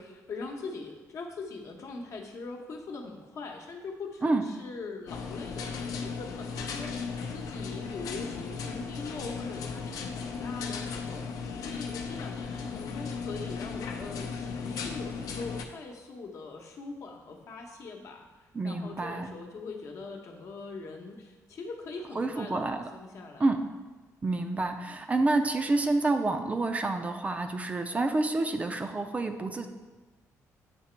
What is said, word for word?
让自己让自己的状态其实恢复的很快，甚至不只是劳累的问题，是很多自己比如低落或者压力大的时候，这这两件事情都可以让我的情绪有一个快速的舒缓和发泄吧。然后这个时候就会觉得整个人其实可以很恢复快的放过来了。松下来。嗯。明白，哎，那其实现在网络上的话，就是虽然说休息的时候会不自